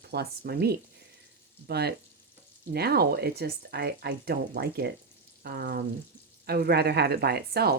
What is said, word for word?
plus my meat. But now it just, I, I don't like it. Um, I would rather have it by itself.